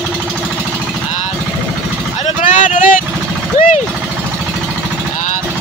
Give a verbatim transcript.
Idol Brian ulit. Whee!